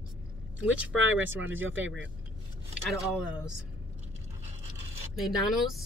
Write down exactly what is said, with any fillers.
Which fry restaurant is your favorite out of all those? McDonald's,